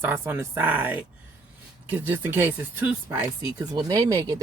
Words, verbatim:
sauce on the side, cause just in case it's too spicy. Because when they make it,